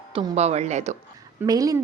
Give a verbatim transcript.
ತುಂಬ ಒಳ್ಳೆಯದು. ಮೇಲಿಂದ